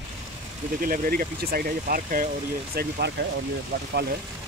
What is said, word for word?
ये देखिए लाइब्रेरी का पीछे साइड है, ये पार्क है और ये साइड भी पार्क है और ये वाटरफॉल है।